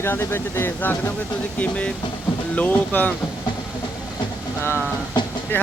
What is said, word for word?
ਤਸਵੀਰਾਂ ਦੇ ਵਿੱਚ ਦੇਖ ਸਕਦੇ ਹੋ ਕਿ ਤੁਸੀਂ ਕਿਵੇਂ ਲੋਕ